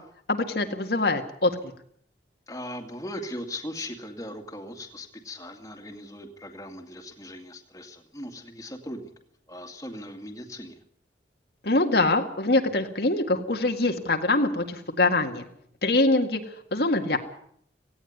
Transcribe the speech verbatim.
Обычно это вызывает отклик. А бывают ли вот случаи, когда руководство специально организует программы для снижения стресса, ну, среди сотрудников, а особенно в медицине? Ну да, в некоторых клиниках уже есть программы против выгорания, тренинги, зоны для